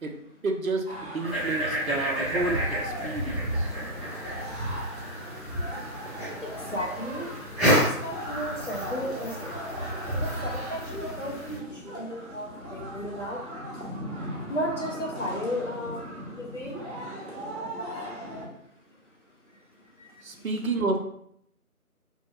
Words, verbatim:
It it just deflates the whole experience. Exactly. It's not more simple as the psychology about the visual of regular life, not just the fire or the way. Speaking of